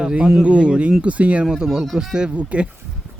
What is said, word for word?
রিঙ্কু রিঙ্কু সিং এর মতো বল করছে বুকে।